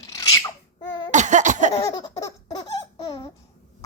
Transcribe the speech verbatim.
(no speech)